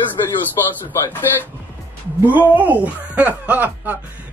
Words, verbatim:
This video is sponsored by Bit. Bro!